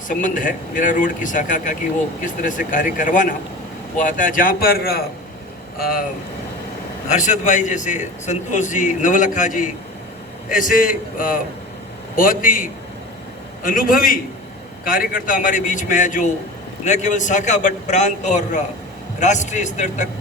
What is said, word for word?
संबंध है मीरा रोड की शाखा का कि वो किस तरह से कार्य करवाना वो आता है, जहाँ पर हर्षद भाई जैसे, संतोष जी, नवलखा जी ऐसे आ, बहुत ही अनुभवी कार्यकर्ता हमारे बीच में है जो न केवल शाखा बट प्रांत और राष्ट्रीय स्तर तक